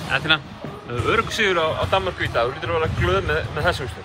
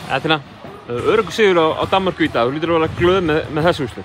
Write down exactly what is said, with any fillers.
Þetta er hérna, örugg sigur á, á Danmörku í dag. Þú lítur að vera glöð með, með þessu úrslit.